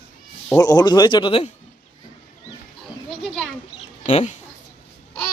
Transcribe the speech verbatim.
হলুদ হয়েছে ওটাতে? হ্যাঁ